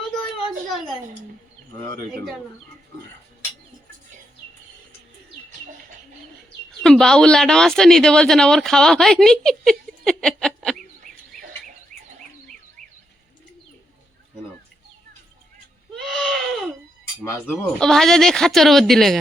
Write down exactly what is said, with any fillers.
বাবু লাটা মাছটা নিতে বলছে না, ওর খাওয়া হয়নি। ভাজা দিয়ে খাচ্ছ ওর দিলে।